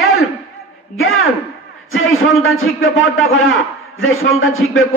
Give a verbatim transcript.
জ্ঞান, যে সন্তান শিখবে পর্দা করা, যে সন্তান শিখবে